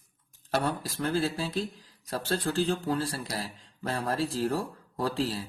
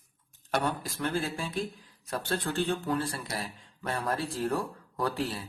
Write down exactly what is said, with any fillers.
अब हम इसमें भी देखते हैं कि सबसे छोटी जो पूर्ण संख्या है वह हमारी जीरो होती है।